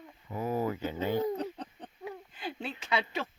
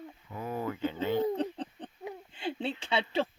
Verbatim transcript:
Oh, cái này. Này cá trùng.